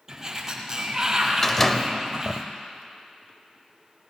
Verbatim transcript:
(no speech)